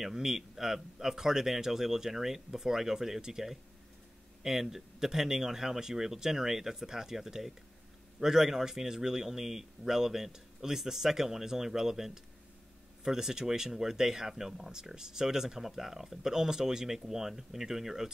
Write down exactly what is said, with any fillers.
you know, meet uh, of card advantage I was able to generate before I go for the O T K. And depending on how much you were able to generate, that's the path you have to take. Red Dragon Archfiend is really only relevant, at least the second one is only relevant for the situation where they have no monsters. So it doesn't come up that often. But almost always you make one when you're doing your O T K.